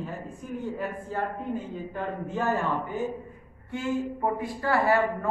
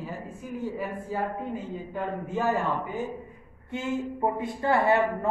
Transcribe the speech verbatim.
है, इसीलिए एनसीईआरटी ने ये टर्म दिया यहाँ पे कि प्रोटिस्टा हैव